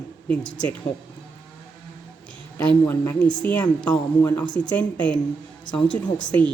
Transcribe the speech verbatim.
หนึ่งจุดเจ็ดหก ได้มวลแมกนีเซียมต่อมวลออกซิเจนเป็น สองจุดหกสี่